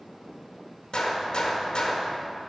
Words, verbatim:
(no speech)